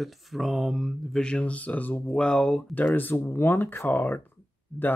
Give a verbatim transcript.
from Visions as well. There is one card that